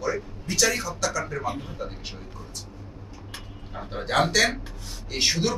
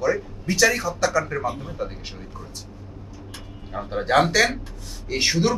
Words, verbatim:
পরে বিচারিক হত্যাকাণ্ডের মাধ্যমে তাদেরকে শহীদ করেছে। কারণ তারা জানতেন এই সুদূর